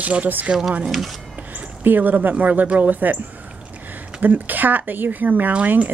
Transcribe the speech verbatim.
I'll just go on and be a little bit more liberal with it. The cat that you hear meowing